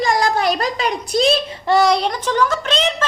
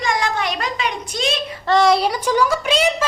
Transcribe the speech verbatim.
நல்லா பைபிள் படிச்சு என்ன சொல்லுவாங்க, பிரேயர்